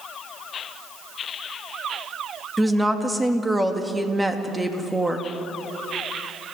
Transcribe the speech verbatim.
She was not the same girl that he had met the day before.